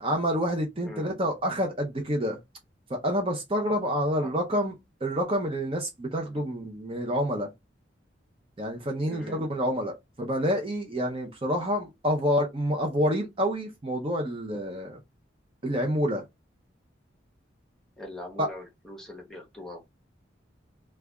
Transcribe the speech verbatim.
عمل واحد اتنين مم. تلاتة واخد قد كده. فانا بستغرب على الرقم الرقم اللي الناس بتاخده من العملاء، يعني الفنيين اللي بتاخده مم. من العملاء. فبلاقي يعني بصراحة أفار- مأفورين قوي في موضوع ال- العمولة. العمولة والفلوس اللي بياخدوها.